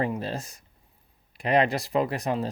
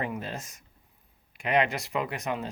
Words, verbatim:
this. Okay, I just focus on this